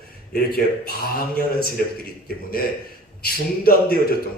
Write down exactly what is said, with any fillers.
이렇게 방해하는 세력들이기 때문에 중단되어졌던